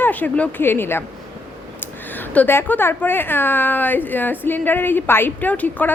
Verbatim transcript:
আর সেগুলো খেয়ে নিলাম। তো দেখো তারপরে সিলিন্ডারের এই যে পাইপটাও ঠিক করা